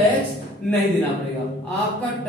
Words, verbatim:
Tax नहीं देना पड़ेगा। आपका